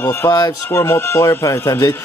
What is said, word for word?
Five square multiplier pi times eight.